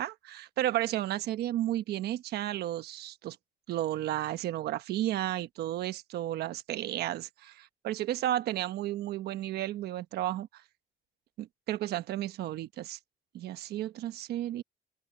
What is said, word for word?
barata, pero me pareció una serie muy bien hecha, los, los, lo- la escenografía y todo esto, las peleas. Pareció que estaba, tenía muy, muy buen nivel, muy buen trabajo. Creo que está entre mis favoritas. Y así otra serie.